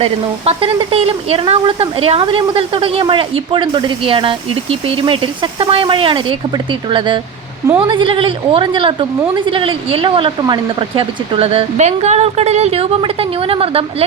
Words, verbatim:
പത്തനംതിട്ടയിലും എറണാകുളത്തും രാവിലെ മുതൽ തുടങ്ങിയ മഴ ഇപ്പോഴും തുടരുകയാണ്. ഇടുക്കി പേരുമേട്ടിൽ ശക്തമായ മഴയാണ് രേഖപ്പെടുത്തിയിട്ടുള്ളത്. മൂന്ന് ജില്ലകളിൽ ഓറഞ്ച് അലർട്ടും മൂന്ന് ജില്ലകളിൽ യെല്ലോ അലർട്ടുമാണ് ഇന്ന് പ്രഖ്യാപിച്ചിട്ടുള്ളത്. ബംഗാൾ ഉൾക്കടലിൽ രൂപമെടുത്ത ന്യൂനമർദ്ദം